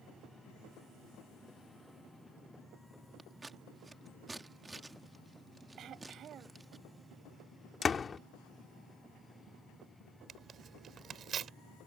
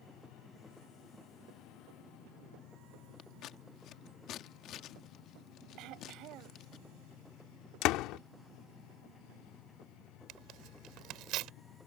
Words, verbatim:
(no speech)